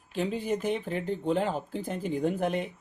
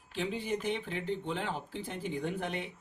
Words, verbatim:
Cambridge येथे Frederick Golan Hopkins यांचे निधन झाले.